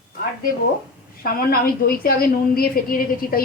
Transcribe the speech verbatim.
আর দেবো সামান্য, আমি দইতে আগে নুন দিয়ে ফেটিয়ে রেখেছি তাই